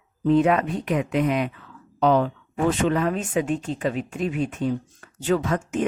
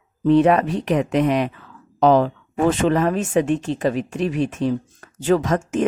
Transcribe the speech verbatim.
मीरा भी कहते हैं और वो सोलहवीं सदी की कवित्री भी थी जो भक्ति